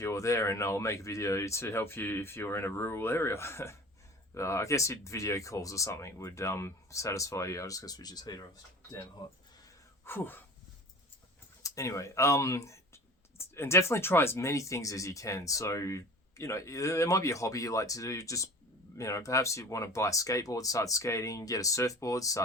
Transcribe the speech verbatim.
you're there, and I'll make a video to help you if you're in a rural area. uh, I guess it, video calls or something would um, satisfy you. I was just going to switch this heater off. It's damn hot. Whew. Anyway, um, and definitely try as many things as you can. So, you know, there might be a hobby you like to do. Just, you know, perhaps you want to buy a skateboard, start skating, get a surfboard, start